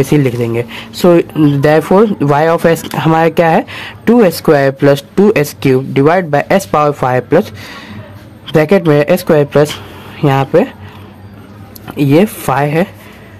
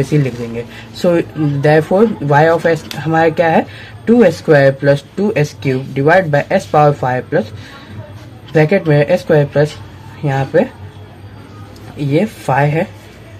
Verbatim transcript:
ऐसे लिख देंगे। So therefore y of s हमारा क्या है, to S square plus two S cube divide by s power five plus bracket में s स्क्वायर प्लस यहाँ पे ये फाइव है